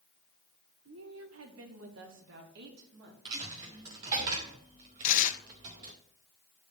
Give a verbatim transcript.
Miriam had been with us about eight months.